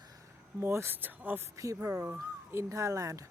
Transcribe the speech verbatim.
most of people in Thailand